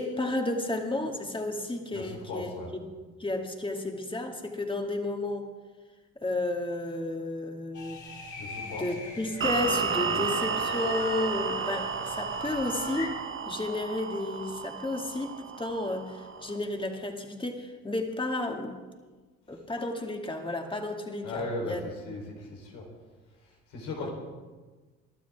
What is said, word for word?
Paradoxalement, c'est ça aussi qui est, qui est, qui est, qui est, qui est assez bizarre, c'est que dans des moments euh, de tristesse ou de déception, ben, ça peut aussi générer des, ça peut aussi pourtant euh, générer de la créativité, mais pas, pas dans tous les cas. Voilà, pas dans tous les cas. Ah, ouais, ouais, c'est sûr. C'est sûr quand